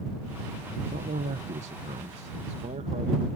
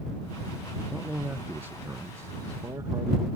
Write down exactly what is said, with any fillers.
I don't know how fierce it comes. It's firefighting.